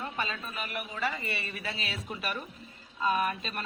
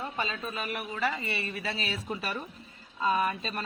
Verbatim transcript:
పల్లెటూర్లలో కూడా ఈ విధంగా వేసుకుంటారు. అంటే మనం